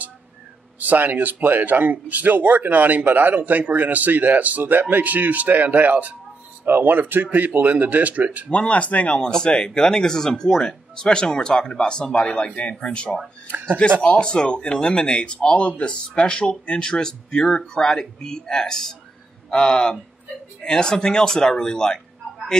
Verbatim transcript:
signing his pledge. I'm still working on him, but I don't think we're going to see that. So that makes you stand out, uh, one of two people in the district. One last thing I want to okay. say, because I think this is important, especially when we're talking about somebody like Dan Crenshaw. This also eliminates all of the special interest bureaucratic B S. Um, and that's something else that I really like.